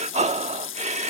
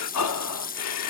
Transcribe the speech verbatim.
(no speech)